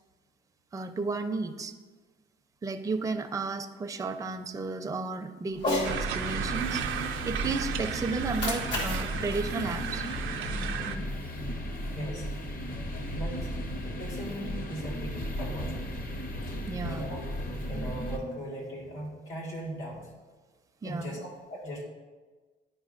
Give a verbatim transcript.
uh, to our needs. Like you can ask for short answers or detailed explanations. It feels flexible, unlike uh, traditional apps. Yes, but flexibility is a big advantage in Yeah, our, in our work-related or casual tasks. It yeah. just adjust